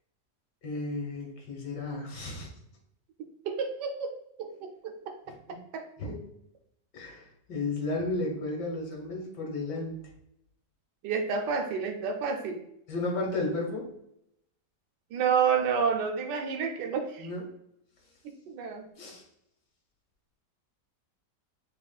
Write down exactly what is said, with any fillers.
Eh, ¿qué será? Es largo y le cuelga a los hombres por delante. Y está fácil, está fácil. ¿Es una parte del cuerpo? No, no, no te imaginas que no. No. No.